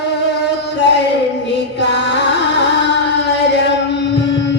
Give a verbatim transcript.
कर्णिका